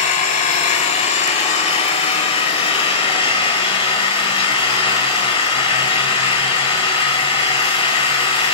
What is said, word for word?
(no speech)